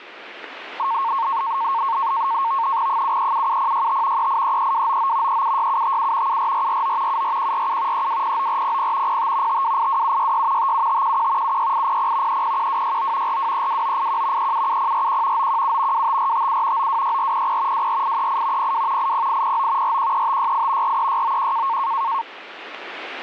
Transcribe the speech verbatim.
(no speech)